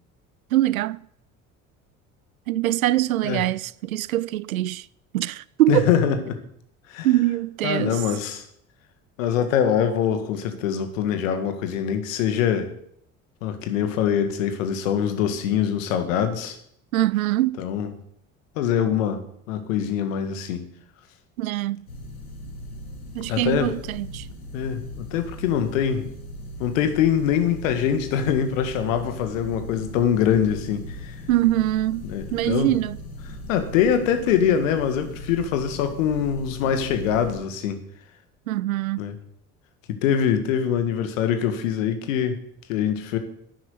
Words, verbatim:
Tão legal. Aniversários são É. legais, por isso que eu fiquei triste. Meu Ah, não, Deus. mas, mas até lá eu vou com certeza vou planejar alguma coisinha, nem que seja, ó, que nem eu falei antes aí, fazer só uns docinhos e uns salgados. Uhum, Então, fazer alguma uma coisinha mais assim. né? Acho que é Até, importante. é, até porque não tem, não tem, tem nem muita gente também para chamar para fazer alguma coisa tão grande assim, Uhum, né? Então, imagino. ah, tem até teria, né? Mas eu prefiro fazer só com os mais chegados assim, Uhum. né? Que teve, teve um aniversário que eu fiz aí que, que a gente fez.